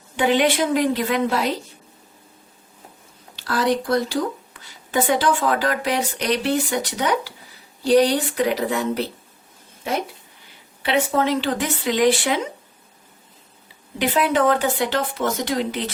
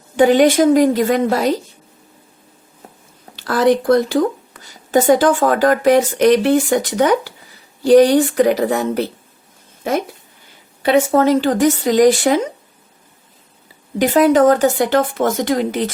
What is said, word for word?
the relation being given by R equal to the set of ordered pairs A B such that A is greater than B, right? Corresponding to this relation defined over the set of positive integers